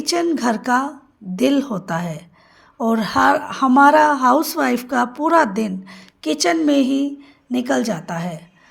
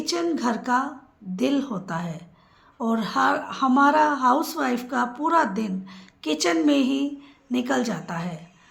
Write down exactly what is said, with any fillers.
Kitchen घर का दिल होता है और हर हमारा हाउसवाइफ का पूरा दिन किचन में ही निकल जाता है।